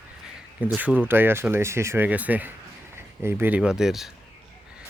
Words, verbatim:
কিন্তু শুরুটাই আসলে শেষ হয়ে গেছে এই বেড়িবাঁধের